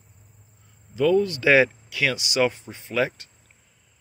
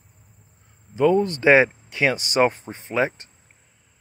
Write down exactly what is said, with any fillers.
Those that can't self-reflect